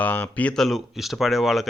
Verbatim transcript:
పీతలు ఇష్టపడే వాళ్ళకి